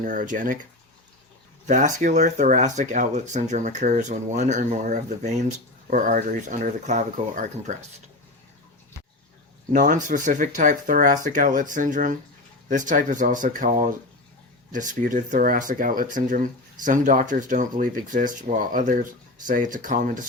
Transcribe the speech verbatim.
neurogenic. Vascular thoracic outlet syndrome occurs when one or more of the veins or arteries under the clavicle are compressed. Non-specific type thoracic outlet syndrome. This type is also called disputed thoracic outlet syndrome. Some doctors don't believe it exists, while others say it's a common